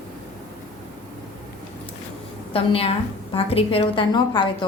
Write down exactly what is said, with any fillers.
તમને આ ભાખરી ફેરવતા ન ફાવે તો